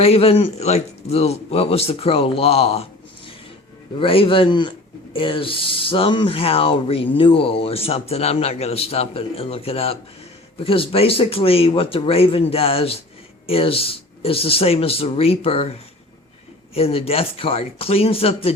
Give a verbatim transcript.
Raven, like the, what was the crow law? Raven is somehow renewal or something. I'm not going to stop and, and look it up. Because basically what the Raven does is, is the same as the Reaper in the death card. It cleans up the